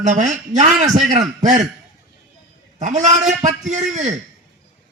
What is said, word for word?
ஞானசேகரன் பேரு. தமிழ்நாடே பற்றி எரியுது.